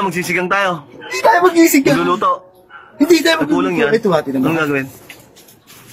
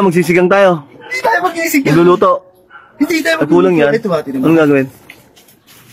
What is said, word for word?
Magsisigang tayo. Hindi tayo magsisigang. Magluluto. Hindi tayo magluluto. Ito, ate naman. Anong gagawin?